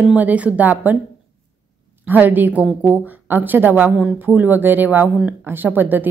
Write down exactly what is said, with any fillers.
मध्ये सुद्धा आपण हळदी कुंकू अक्षदा वाहून फूल वगैरे वाहून अशा पद्धतीने